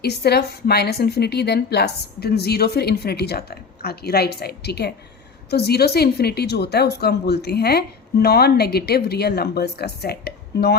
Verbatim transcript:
इस तरफ minus infinity then plus than zero, फिर इन्फिनिटी जाता है आगे राइट साइड, ठीक है। तो ज़ीरो से इन्फिनिटी जो होता है उसको हम बोलते हैं नॉन नेगेटिव रियल नंबर्स का सेट। नॉन